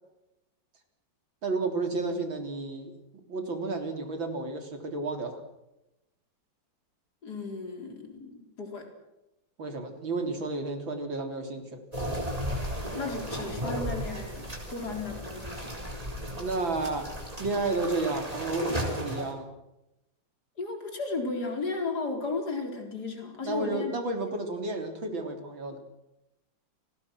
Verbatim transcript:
那如果不是阶段性的，你我总不感觉你会在某一个时刻就忘掉它。嗯，不会。为什么？因为你说的有一天突然就对他没有兴趣了。那是只发生在恋爱中，不发生在朋友中。那恋爱都这样，朋友为什么不一样？因为不确实不一样。恋爱的话，我高中才开始谈第一场，而且我那为什么那为什么不能从恋人蜕变为朋友呢？